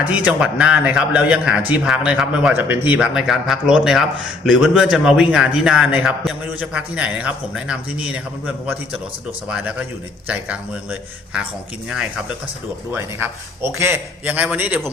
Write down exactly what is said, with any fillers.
ที่จังหวัดน่านนะครับแล้วยังหาที่พักนะครับไม่ว่าจะเป็นที่พักในการพักรถนะครับหรือเพื่อนๆจะมาวิ่งงานที่น่านนะครับยังไม่รู้จะพักที่ไหนนะครับผมแนะนำที่นี่นะครับเพื่อนๆเพราะว่าที่จอดรถสะดวกสบายแล้วก็อยู่ในใจกลางเมืองเลยหาของกินง่ายครับแล้วก็สะดวกด้วยนะครับโอเคยังไงวันนี้เดี๋ยวผม